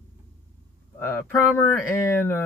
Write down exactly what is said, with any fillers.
uh, primer and uh,